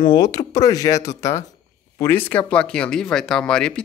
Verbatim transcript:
um outro projeto, tá? Por isso que a plaquinha ali vai estar Maria Pitanga.